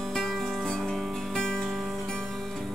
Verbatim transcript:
(no speech)